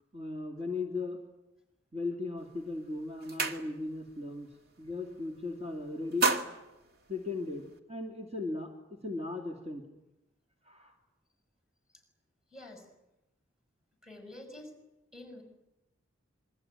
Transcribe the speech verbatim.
Uh, one is a wealthy hospital room, another is in a slums. Their futures are already pretended, and it's a la- it's a large extent. Yes, privilege is in